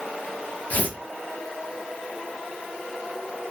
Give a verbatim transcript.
(no speech)